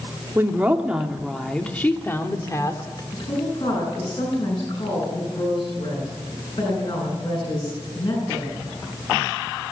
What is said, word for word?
When Grognon arrived, she found the task. Twin product is sometimes called the world's bread, but I thought that is nectar.